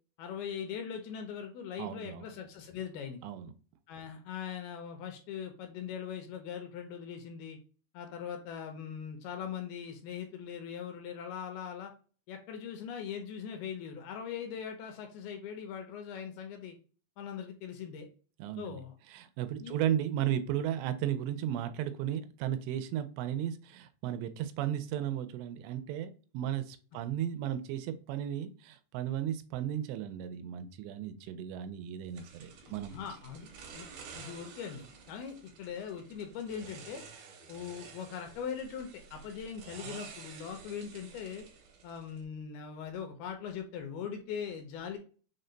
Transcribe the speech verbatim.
అరవై ఐదు ఏళ్ళు వచ్చినంత వరకు లైఫ్‌లో ఎక్కడ అవునవును. సక్సెస్ లేదట ఆయనకి. అవును. ఆహ్, ఆయన ఫస్ట్ పద్దెనిమిది ఏళ్ల వయసులో గర్ల్ ఫ్రెండ్ వదిలేసింది. ఆ తర్వాత హ్మ్, చాలామంది స్నేహితులు లేరు, ఎవరు లేరు. అలా, అలా, అలా ఎక్కడ చూసినా, ఏది చూసినా ఫెయిల్యూర్. అరవై ఐదు ఏట సక్సెస్ అయిపోయాడు. ఇవాల్టి రోజు ఆయన సంగతి మనందరికీ తెలిసిందే. సో, అవునండి. ఇప్పుడు ఈ చూడండి, మనం ఇప్పుడు గూడా అతని గురించి మాట్లాడుకొని, తను చేసిన పనిని స్ మనం ఎట్లా స్పందిస్తున్నామో చూడండి. అంటే మన ఆ! స్పంది మనం చేసే పనిని పది మంది స్పందించాలండి. అది మంచి గాని, చెడు గాని ఏదైనా సరే. మనం ఆ! అది అది అది ఓకే అండి. కానీ ఇక్కడ వచ్చిన ఇబ్బందేంటంటే, ఓ ఒక రకమైనటువంటి అపజయం కలిగినప్పుడు లోకం ఏంటంటే ఆహ్, హ్మ్, అదో ఒక పాటలో చెప్తాడు. ఓడితే జాలి